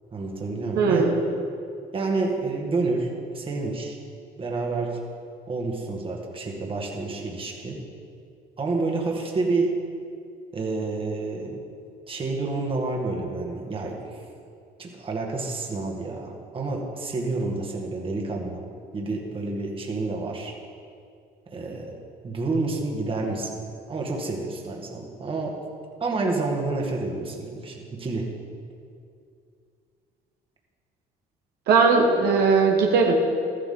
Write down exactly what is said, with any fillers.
Anlatabiliyor muyum? Hıı. Yani, eee, gönül, sevmiş, beraber olmuşsunuz artık bir şekilde başlamış ilişki. Ama böyle hafif de bir, eee, şey durumun da var böyle bir hani, ya çok alakasızsın abi ya ama seviyorum da seni be delikanlı gibi böyle bir şeyin de var. Eee, durur musun, gider misin? Ama çok seviyorsun aynı zamanda. Ama ama aynı zamanda da nefret ediyorsun gibi bir şey. İkili. Ben, eee, giderim.